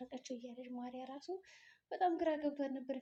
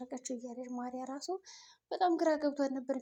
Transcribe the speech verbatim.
አረቀችው እያለች ማርያ ራሱ በጣም ግራ ገብቷት ነበር።